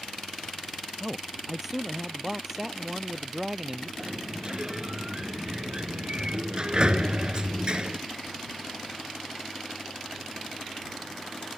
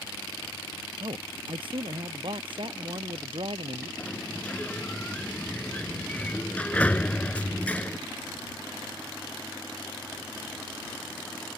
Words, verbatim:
Oh, I'd sooner have the black satin one with the dragon in it.